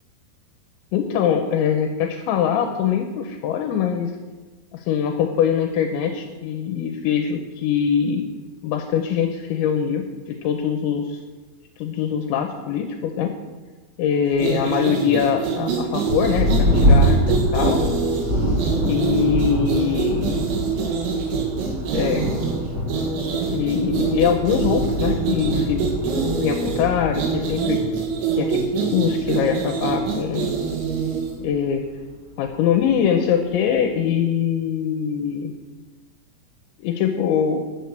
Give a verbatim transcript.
Então, é, pra te falar, eu tô meio por fora, mas assim, eu acompanho na internet e vejo que bastante gente se reuniu de todos os, de todos os lados políticos, né? É, a maioria a, a favor, né, de castigar deputados e, é, e, e alguns outros, né, que se dizem ao contrário, que sempre tem aquele discurso que vai acabar com é, com a economia, não sei o quê, e, e tipo,